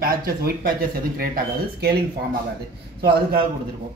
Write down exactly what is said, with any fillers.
Patches white patches எதுவும் create ஆகாது, scaling form ஆகாது. ஸோ அதுக்காக கொடுத்துருக்கோம்.